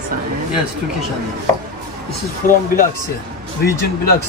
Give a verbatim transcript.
Yes, Turkish honey. This is from Black Sea region, Black Sea.